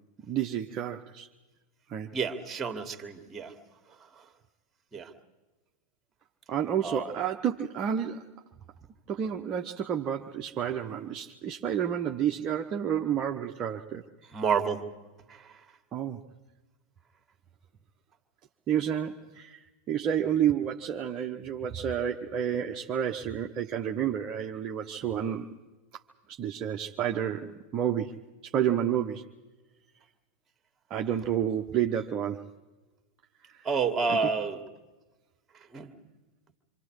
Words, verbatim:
D C characters, right? Yeah, shown on screen. Yeah, yeah. And also, Um, uh, talk, uh, talking. Of, let's talk about Spider-Man. Is Spider-Man a D C character or Marvel character? Marvel. Oh, because uh, because I only watch. Uh, I watch. Uh, I, as far as I can remember, I only watched one. This uh, Spider movie, Spider-Man movies. I don't know who played that one. Oh, I think uh,